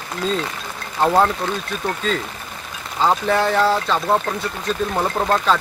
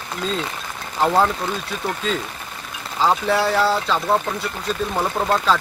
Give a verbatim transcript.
मी आवाहन करू इच्छितो की आपल्या या चाबगाव पंचकृषीतील मलप्रभा